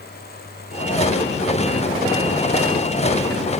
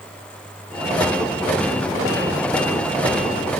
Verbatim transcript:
(no speech)